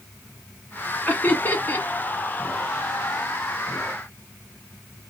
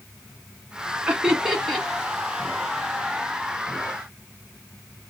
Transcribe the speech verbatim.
(no speech)